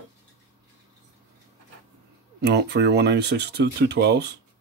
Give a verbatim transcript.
No, for your one ninety-six to the two twelves.